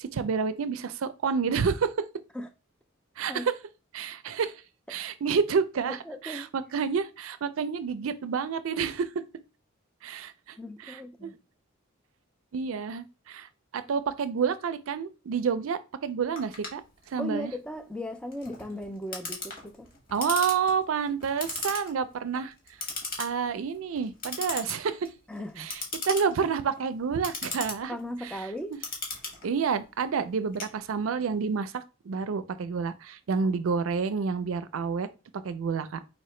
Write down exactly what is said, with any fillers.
si cabai rawitnya bisa se-on gitu. Gitu Kak. Makanya makanya gigit banget itu. Iya. Atau pakai gula kali kan di Jogja, pakai gula nggak sih Kak sambalnya? Oh iya, kita biasanya ditambahin gula dikit gitu. Oh pantesan nggak pernah uh, ini pedas. Kita nggak pernah pakai gula Kak. Sama sekali. Iya, ada di beberapa sambal yang dimasak baru pakai gula, yang digoreng yang biar awet pakai gula Kak.